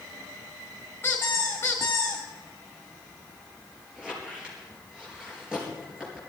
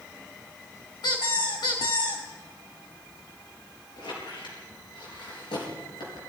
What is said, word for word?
(no speech)